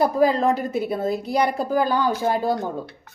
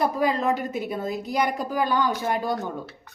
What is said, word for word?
Cup വെള്ളമായിട്ട് എടുത്തിരിക്കുന്നത്. എനിക്ക് ഈ അരക്കപ്പ് വെള്ളം ആവശ്യമായിട്ട് വന്നുള്ളൂ.